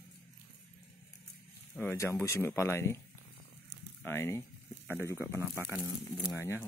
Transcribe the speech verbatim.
uh, jambu simik pala ini. Nah, ini ada juga penampakan bunganya.